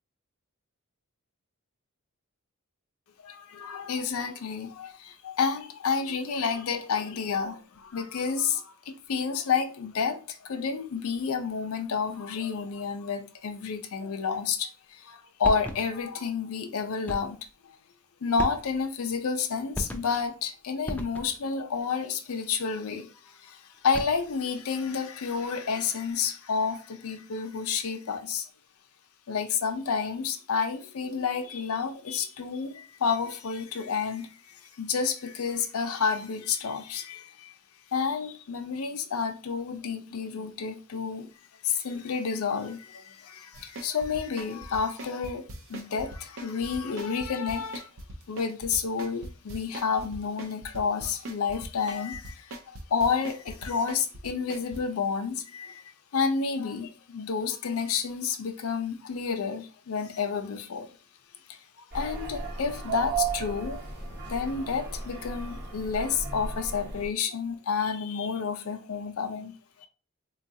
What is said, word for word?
Exactly. And I really like that idea because it feels like death couldn't be a moment of reunion with everything we lost or everything we ever loved. Not in a physical sense, but in an emotional or spiritual way. I like meeting the pure essence of the people who shape us. Like sometimes I feel like love is too powerful to end just because a heartbeat stops. And memories are too deeply rooted to simply dissolve. So maybe after death we reconnect with the soul we have known across lifetime or across invisible bonds, and maybe those connections become clearer than ever before. And if that's true, then death becomes less of a separation and more of a homecoming.